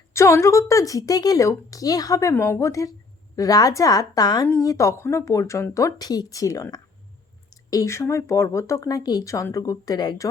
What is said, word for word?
চন্দ্রগুপ্ত জিতে গেলেও কে হবে মগধের রাজা তা নিয়ে তখনও পর্যন্ত ঠিক ছিল না। এই সময় পর্বতক নাকি চন্দ্রগুপ্তের একজন